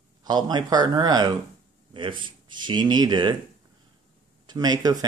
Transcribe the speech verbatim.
help my partner out if she needed it to make a family.